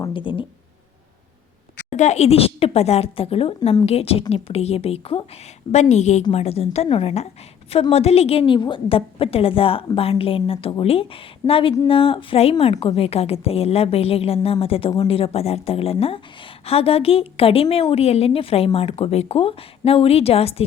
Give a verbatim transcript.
ಕೊಂಡಿದ್ದೀನಿ. ಈಗ ಇದಿಷ್ಟು ಪದಾರ್ಥಗಳು ನಮಗೆ ಚಟ್ನಿ ಪುಡಿಗೆ ಬೇಕು. ಬನ್ನಿ ಈಗ ಹೇಗೆ ಮಾಡೋದು ಅಂತ ನೋಡೋಣ. ಫ ಮೊದಲಿಗೆ ನೀವು ದಪ್ಪ ತೆಳೆದ ಬಾಣಲೆಯನ್ನು ತೊಗೊಳ್ಳಿ. ನಾವಿದನ್ನ ಫ್ರೈ ಮಾಡ್ಕೋಬೇಕಾಗುತ್ತೆ ಎಲ್ಲ ಬೇಳೆಗಳನ್ನು ಮತ್ತು ತೊಗೊಂಡಿರೋ ಪದಾರ್ಥಗಳನ್ನು. ಹಾಗಾಗಿ ಕಡಿಮೆ ಉರಿಯಲ್ಲೇ ಫ್ರೈ ಮಾಡ್ಕೋಬೇಕು. ನಾವು ಉರಿ ಜಾಸ್ತಿ